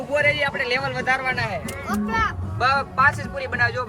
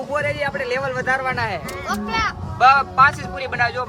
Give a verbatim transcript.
ઉભો રહી, આપણે લેવલ વધારવાના છે. બસ પાંચ જ પૂરી બનાવજો.